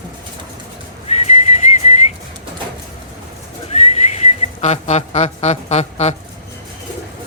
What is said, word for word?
Ha ha ha ha ha ha.